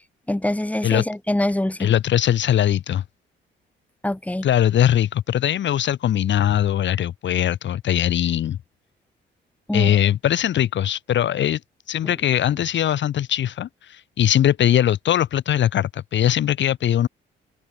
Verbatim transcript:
Entonces El, ese es ot- el que no es el dulce. otro es el saladito. Ok. Claro, es rico, pero también me gusta el combinado, el aeropuerto, el tallarín. Mm, Eh, parecen ricos, pero eh, siempre que antes iba bastante al Chifa y siempre pedía los, todos los platos de la carta. Pedía siempre que iba a pedir uno.